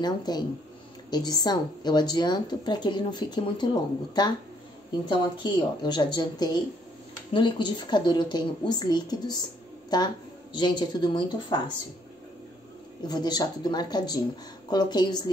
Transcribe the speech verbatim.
Não tem edição, eu adianto para que ele não fique muito longo, tá? Então, aqui, ó, eu já adiantei. No liquidificador eu tenho os líquidos, tá? Gente, é tudo muito fácil. Eu vou deixar tudo marcadinho. Coloquei os líquidos.